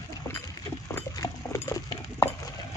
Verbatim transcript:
(no speech)